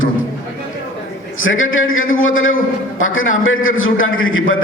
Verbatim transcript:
సెక్రటేరియట్కి ఎందుకు పోతలేవు? పక్కన అంబేద్కర్ చూడడానికి నీకు ఇబ్బంది.